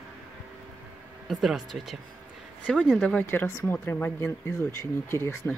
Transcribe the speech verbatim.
Здравствуйте! Сегодня давайте рассмотрим один из очень интересных